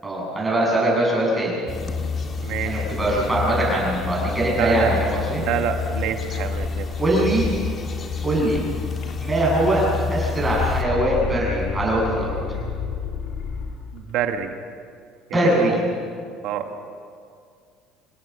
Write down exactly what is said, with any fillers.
اه انا بقى اسالك بقى سؤال تاني. ماشي. يبقى اشوف معلوماتك عنها، اه دي كانت يعني فاهم قصدي؟ لا لا ليش حيوانات. قول لي قول لي ما هو اسرع حيوان بري على وجه الارض؟ بري. بري. اه